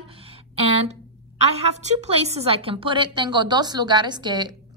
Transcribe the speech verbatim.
and I have two places I can put it. Tengo dos lugares que